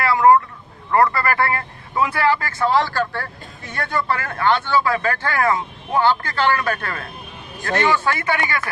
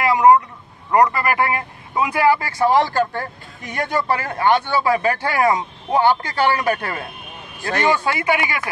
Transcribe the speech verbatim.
हम road road पे बैठेंगे। तो उनसे आप एक सवाल करते कि ये जो आज जो बैठे हैं हम, वो आपके कारण बैठे हुए हैं, यदि वो सही तरीके से